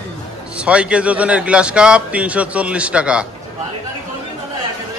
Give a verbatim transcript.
ছয় কেজি ওজনের glass cup তিনশো চল্লিশ টাকা।